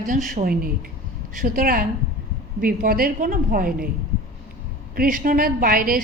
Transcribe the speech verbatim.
একজন সৈনিক, সুতরাং বিপদের কোনো ভয় নেই। কৃষ্ণনাথ বাইরে